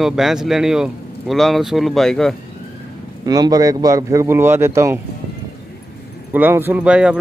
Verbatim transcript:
वो भैंस लेनी हो गुलाम रसूल भाई का नंबर एक बार फिर बुलवा देता हूँ। गुलाम रसूल भाई आप